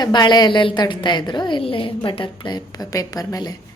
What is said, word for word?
ಬಾಳೆ ಎಲೆಯಲ್ಲಿ ತಟ್ತಾ ಇದ್ರು, ಇಲ್ಲಿ ಬಟರ್ ಫ್ಲೈ ಪೇಪರ್ ಮೇಲೆ